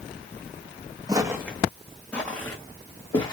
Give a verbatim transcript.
(no speech)